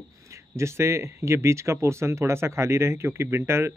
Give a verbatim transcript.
जिससे ये बीच का पोर्शन थोड़ा सा खाली रहे, क्योंकि विंटर